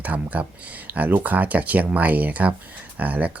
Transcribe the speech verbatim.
ทำกับลูกค้าจากเชียงใหม่นะครับและ